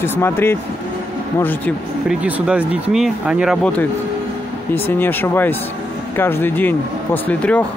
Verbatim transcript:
Смотреть, можете прийти сюда с детьми. Они работают, если не ошибаюсь, каждый день после трех.